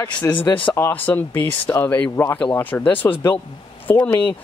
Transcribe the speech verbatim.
Next is this awesome beast of a rocket launcher. This was built for me